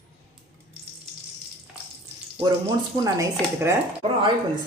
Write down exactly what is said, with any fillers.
ஒரு மூணு ஸ்பூன் நான் நெய் சேர்த்துக்கிறேன். அப்புறம் ஆயில் கொஞ்சம்